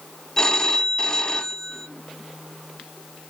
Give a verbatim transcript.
(no speech)